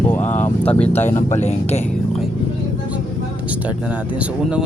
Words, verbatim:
po, um, tabi tayo ng palengke. Okay, start na natin. So unang